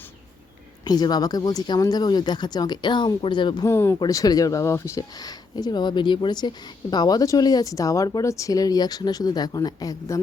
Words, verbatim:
এই যে বাবাকে বলছি কেমন যাবে, ওই যে দেখাচ্ছে আমাকে এরম করে যাবে, ভোঁ করে চলে যাবে বাবা অফিসে। এই যে বাবা বেরিয়ে পড়েছে, বাবা তো চলে যাচ্ছে, যাওয়ার পরও ছেলের রিয়াকশানটা শুধু দেখো না, একদম